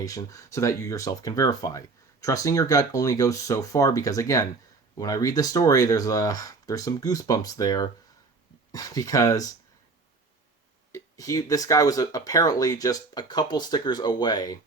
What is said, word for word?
so that you yourself can verify. Trusting your gut only goes so far because, again, when I read the story, there's a there's some goosebumps there because he this guy was apparently just a couple stickers away